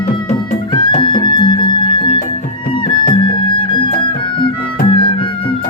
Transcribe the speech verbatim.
(no speech)